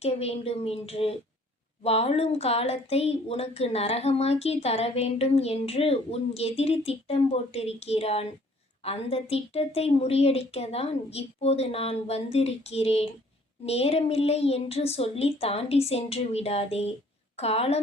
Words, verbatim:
வேண்டும் என்று, வாழும் காலத்தை உனக்கு நரகமாக்கி தர வேண்டும் என்று உன் எதிரி திட்டம் போட்டிருக்கிறான். அந்த திட்டத்தை முறியடிக்கத்தான் இப்போது நான் வந்திருக்கிறேன். நேரமில்லை என்று சொல்லி தாண்டி சென்று விடாதே. காலம்